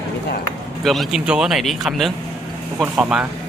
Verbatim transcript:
ไม่ใช่เกิดมึงกินโจ๊กหน่อยดิคำนึงทุกคนขอมา